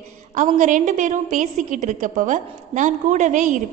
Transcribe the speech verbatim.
அவங்க ரெண்டு பேரும் பேசிக்கிட்டு இருக்கப்பவ நான் கூடவே இருப்பேன்.